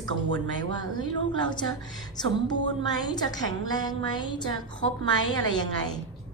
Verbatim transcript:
กังวลไหมว่าเอ้ยลูกเราจะสมบูรณ์ไหมจะแข็งแรงไหมจะครบไหมอะไรยังไง